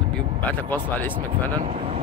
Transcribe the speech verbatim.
بيبعت لك وصل على اسمك فعلا.